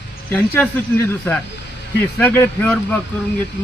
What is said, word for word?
त्यांच्या सूचनेनुसार हे सगळे फेरफार करून घेतले.